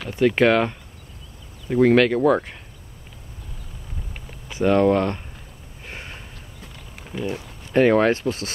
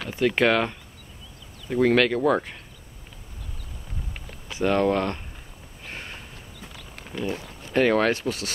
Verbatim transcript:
I think uh, I think we can make it work. So uh, yeah. Anyway, it's supposed to